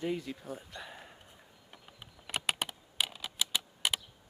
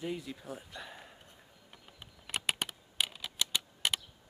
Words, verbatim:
Daisy pellet.